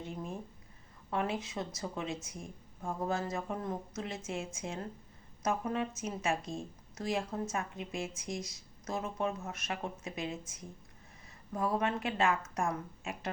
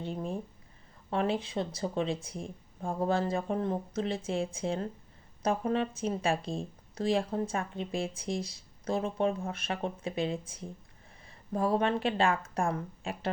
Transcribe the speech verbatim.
রিমি, অনেক সহ্য করেছি। ভগবান যখন মুখ তুলে চেয়েছেন তখন আর চিন্তা কি? তুই এখন চাকরি পেয়েছিস, তোর ওপর ভরসা করতে পেরেছি। ভগবানকে ডাকতাম একটা